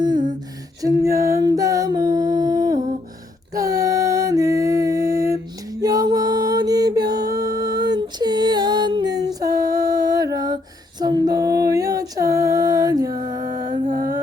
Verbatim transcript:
증량 다 못가네. 영원히 변치 않는 사랑 성도여 찬양.